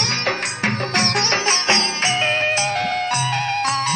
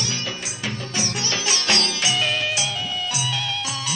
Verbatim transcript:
(no speech)